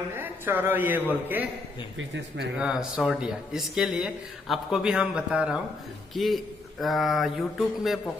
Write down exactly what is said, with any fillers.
चौरो ये बोल के बिजनेस में शॉर्ट दिया। इसके लिए आपको भी हम बता रहा हूँ कि यूट्यूब में